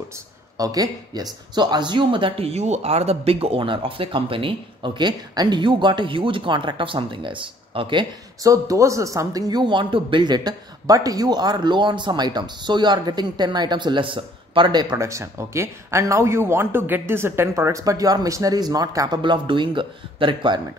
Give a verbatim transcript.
Okay, yes. So assume that you are the big owner of the company, okay, and you got a huge contract of something else. Okay, so those something you want to build it, but you are low on some items, so you are getting ten items less per day production. Okay, and now you want to get these ten products, but your machinery is not capable of doing the requirement.